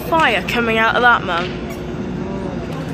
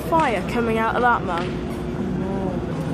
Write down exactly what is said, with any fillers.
Fire coming out of that, man.